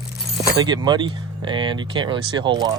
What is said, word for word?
they get muddy and you can't really see a whole lot.